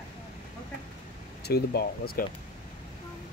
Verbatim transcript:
Okay. To the ball. Let's go.